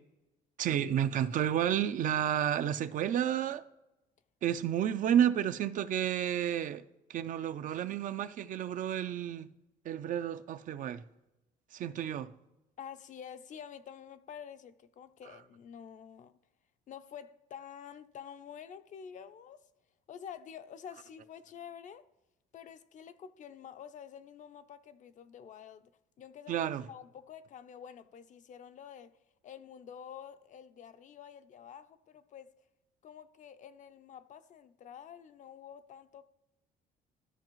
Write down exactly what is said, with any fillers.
Sí, me encantó igual la, la secuela. Es muy buena, pero siento que, que no logró la misma magia que logró el, el Breath of the Wild. Siento yo. Así es, sí, a mí también me pareció que como que no, no fue tan, tan bueno que digamos. O sea, dio- o sea, sí fue chévere, pero es que le copió el mapa, o sea, es el mismo mapa que Breath of the Wild. Yo aunque se le Claro, esperaba un poco de cambio, bueno, pues sí hicieron lo de el mundo, el de arriba y el de abajo, pero pues como que en el mapa central no hubo tanto